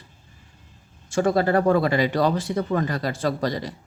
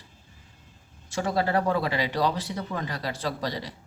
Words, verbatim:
ছোটো কাটারা বড় কাটারা এটি অবস্থিত পুরান ঢাকার চকবাজারে।